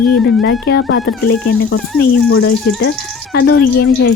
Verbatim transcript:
ഈ ഇതുണ്ടാക്കിയ ആ പാത്രത്തിലേക്ക് തന്നെ കുറച്ച് നെയ്യും കൂടെ ഒഴിച്ചിട്ട് അത് ഉരുകിയതിന് ശേഷം